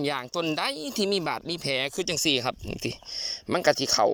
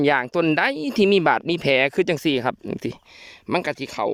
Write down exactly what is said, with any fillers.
อย่างต้นใดที่มีบาดมีแผลคือจังซี่ครับนี่มันก็สิเข้า